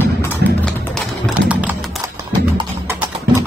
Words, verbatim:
(no speech)